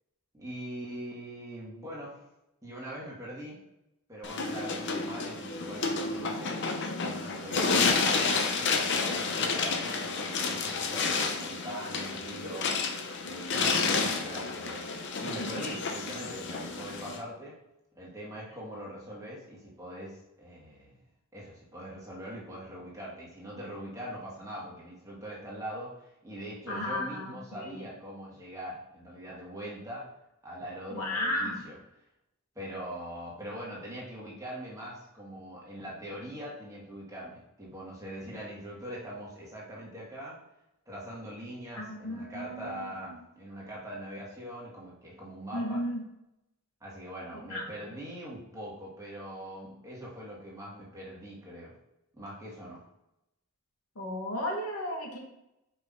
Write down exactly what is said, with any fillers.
Y bueno, y una vez me perdí, pero bueno, ya es normal en cualquier situación. El tema es cómo lo resolves y si podés, eh, eso, si podés resolverlo y podés reubicarte. Y si no te reubicás, no pasa nada porque el instructor está al lado. Y de hecho yo Ah, mismo ok. sabía cómo llegar en realidad de vuelta al aeródromo de Wow. inicio. Pero, pero bueno, tenía que ubicarme más como en la teoría tenía que ubicarme. Tipo, no sé, decir al instructor estamos exactamente acá, trazando líneas en una Ah, carta, en una carta de navegación, como que es como un mapa. ujú, Así que bueno, me wow. perdí un poco, pero eso fue lo que más me perdí, creo. Más que eso no. Oye,